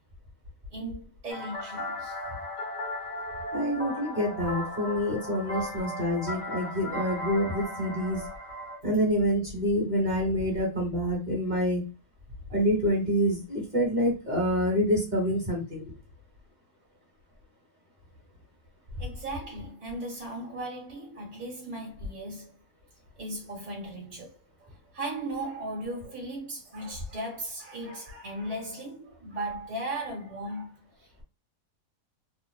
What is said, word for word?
intelligence. I totally get that. For me, it's almost nostalgic. I, ge- I grew up with C Ds, and then eventually vinyl made a comeback in my early twenties. It felt like uh, rediscovering something. Exactly, and the sound quality, at least my ears, is often richer. Had no audio Philips which depths it endlessly, but there are a warmth